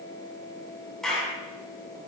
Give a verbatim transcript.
(no speech)